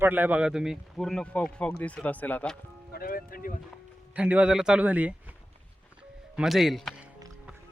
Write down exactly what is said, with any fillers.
पडलाय बघा तुम्ही, पूर्ण फॉग फॉग दिसत असेल. आता थंडी वाजायला चालू झाली आहे, मजा येईल.